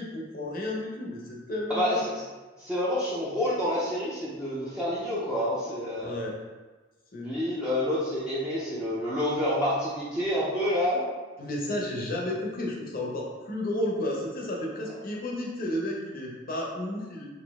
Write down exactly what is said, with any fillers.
Je comprends rien du tout, mais c'est Ah bah, tellement. c'est c'est vraiment son rôle dans la série, c'est de, de faire l'idiot, quoi, hein. C'est euh, Ouais. C'est... lui, le- l'autre, c'est Aimé, c'est le, le lover martiniquais, un peu, là. Mais ça, j'ai jamais compris. Je trouve ça encore plus drôle, quoi. C'est, tu sais, ça fait presque ironique, tu sais. Le mec, il est pas ouf. Il